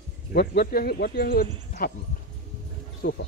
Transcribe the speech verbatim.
What what you what you heard happen so far?